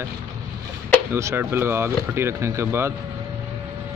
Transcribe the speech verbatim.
उस साइड पे लगा के पट्टी रखने के बाद